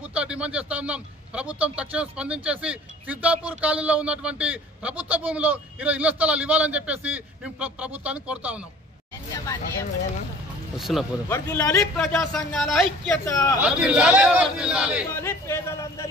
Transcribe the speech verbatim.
ప్రభుత్వం డిమాండ్ చేస్తా ఉన్నాం. ప్రభుత్వం తక్షణం స్పందించేసి సిద్ధాపూర్ కాలనీలో ఉన్నటువంటి ప్రభుత్వ భూమిలో ఈరోజు ఇళ్ల స్థలాలు ఇవ్వాలని చెప్పేసి మేము ప్రభుత్వాన్ని కోరుతా ఉన్నాం. వర్ధిల్లాలి ప్రజా సంఘాల ఐక్యత.